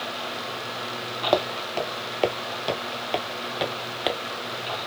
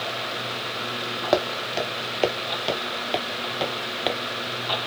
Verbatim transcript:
(no speech)